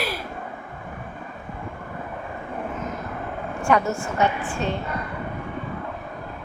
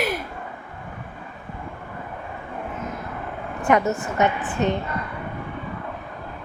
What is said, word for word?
চাদর শুকাচ্ছে।